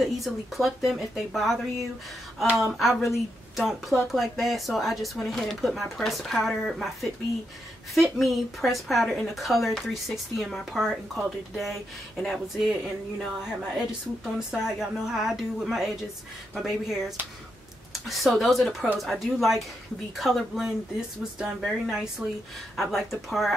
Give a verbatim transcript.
easily pluck them if they bother you. Um, I really don't pluck like that, so I just went ahead and put my pressed powder, my Fit Me, Fit Me pressed powder in the color three sixty in my part and called it a day, and that was it. And you know, I had my edges swooped on the side. Y'all know how I do with my edges, my baby hairs. So those are the pros. I do like the color blend. This was done very nicely. I like the part.